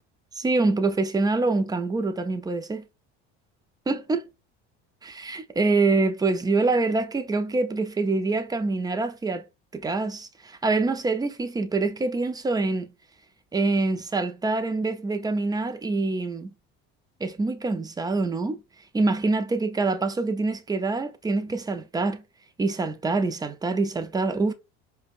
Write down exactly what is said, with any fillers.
Sí, un profesional o un canguro también puede ser. Eh, pues yo la verdad es que creo que preferiría caminar hacia atrás. A ver, no sé, es difícil, pero es que pienso en, en saltar en vez de caminar y es muy cansado, ¿no? Imagínate que cada paso que tienes que dar tienes que saltar y saltar y saltar y saltar. Uf,